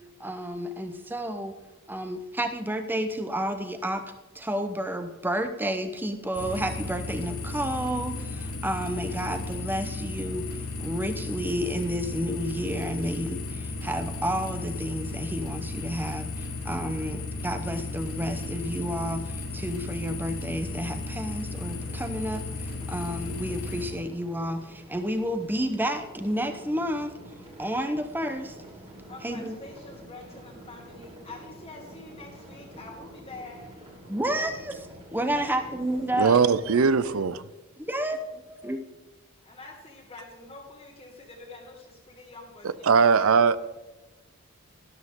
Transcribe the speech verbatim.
Um, and so, um, happy birthday to all the October birthday people. Happy birthday, Nicole. Um, may God bless you richly in this new year, and may you have all the things that He wants you to have. Um, God bless the rest of you all, too, for your birthdays that have passed or coming up. Um, we appreciate you all. And we will be back next month on the first. Hey, yes, we're gonna have to meet up. Oh, beautiful. Yes. And I see you, Branson. Hopefully, you can see the baby. I know she's pretty young, but I, I,